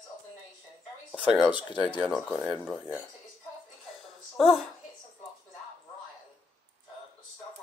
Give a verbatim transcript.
I think that was a good idea not going to Edinburgh, yeah. Oh.